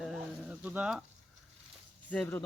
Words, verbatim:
Ee, bu da zebra